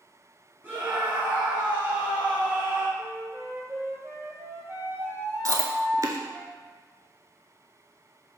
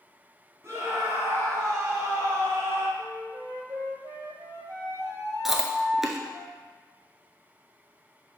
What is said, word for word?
(no speech)